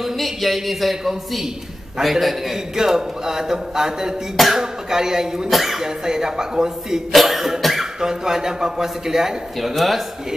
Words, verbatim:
unik yang ingin saya kongsi. Antara tiga uh, antara tiga perkara yang unik yang saya dapat kongsi kepada tuan-tuan dan puan-puan sekalian. Okay, bagus.